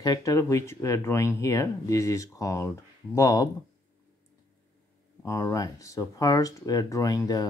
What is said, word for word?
character which we are drawing here, this is called Bob. All right, so first we are drawing the